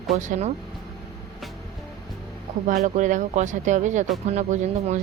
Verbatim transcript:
কষানো, খুব ভালো করে দেখো কষাতে হবে যতক্ষণ না পর্যন্ত